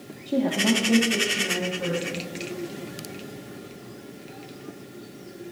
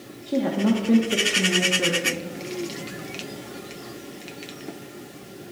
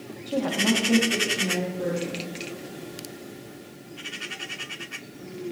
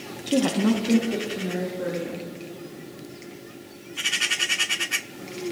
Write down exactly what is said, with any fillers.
We have not been fixed in my third.